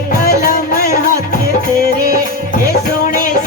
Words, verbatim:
(no speech)